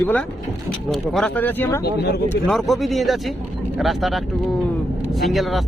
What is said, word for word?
কি বলে কোন রাস্তা দিয়ে যাচ্ছি আমরা নরকপি দিয়ে যাচ্ছি রাস্তাটা একটু সিঙ্গেল রাস্তা